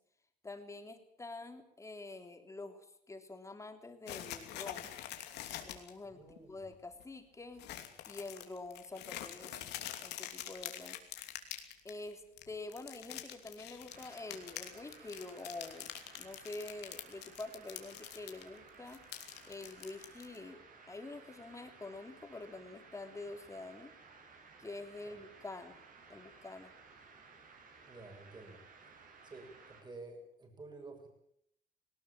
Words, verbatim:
También están eh, los que son amantes del ron. Tenemos el tipo de cacique y el ron Santa Teresa, este tipo de ron. Este, bueno, hay gente que también le gusta el, el whisky, o no sé de tu parte, pero hay gente que le gusta el whisky. Hay unos que son más económicos, pero también está el de doce años, que es el Bucana, el Bucana. Ya, entiendo. Sí, porque el público